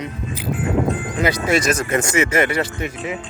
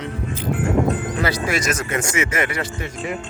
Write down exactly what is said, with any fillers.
Nice stage, as you can see there. Let's just take it there.